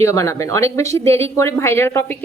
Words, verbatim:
Video বানাবেন। অনেক বেশি দেরি করে ভাইরাল টপিক